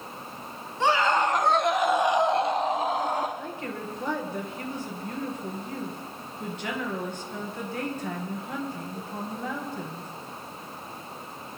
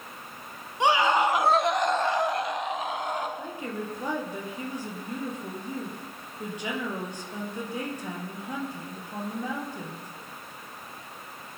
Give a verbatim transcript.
Lincoln replied that he was a beautiful youth who generally spent the daytime in hunting upon the mountains.